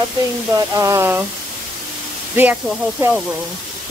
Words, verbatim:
Nothing but uh, the actual hotel room.